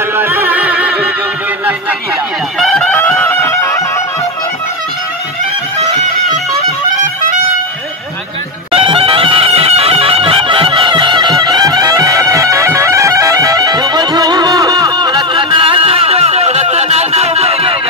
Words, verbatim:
(no speech)